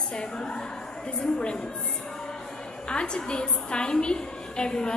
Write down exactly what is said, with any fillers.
seven desenvolvimentos. At this time, everyone